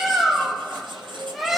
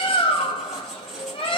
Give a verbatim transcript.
(no speech)